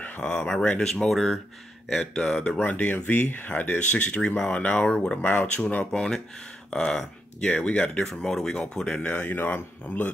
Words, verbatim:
Um, I ran this motor at uh, the Run D M V. I did sixty-three mile an hour with a mild tune-up on it. Uh, yeah, we got a different motor we gonna put in there. You know, I'm I'm